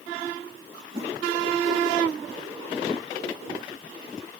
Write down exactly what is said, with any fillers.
(no speech)